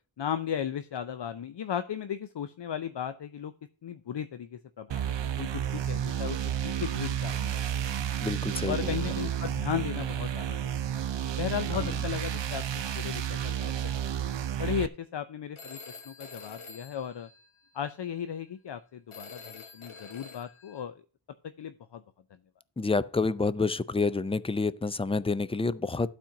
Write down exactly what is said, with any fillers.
नाम लिया एल्विश यादव आर्मी। ये वाक़ई में देखिए सोचने वाली बात है कि लोग कितनी बुरी तरीके से प्रभावित हैं। कोई कुछ भी कह देता है, उसके पीछे झूठ डालता बिल्कुल है सही और कहीं न कहीं इस पर ध्यान देना बहुत ज़रूरी है। बहरहाल बहुत अच्छा लगा जिससे आपसे पूरे विषय पर बात करके। बड़े ही अच्छे से आपने मेरे सभी प्रश्नों का जवाब दिया है और आशा यही रहेगी कि आपसे दोबारा भविष्य में ज़रूर बात हो और तब तक के लिए बहुत-बहुत धन्यवाद। जी, आपका भी बहुत-बहुत शुक्रिया जुड़ने के लिए, इतना समय देने के लिए और बहुत